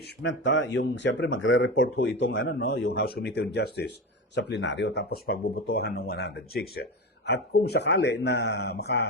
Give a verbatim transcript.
Ha, yung siyempre magre-report ho itong ano no, yung House Committee on Justice sa plenaryo tapos pagbubutuhan ng one oh six. At kung sakali na maka